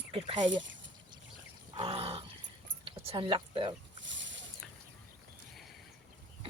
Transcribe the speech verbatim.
Biscuit खाइए, अच्छा नहीं लगता है।